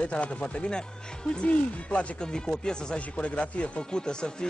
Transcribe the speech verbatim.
Arată foarte bine. Îmi place când vii cu o piesă, să ai și coreografie făcută, să fii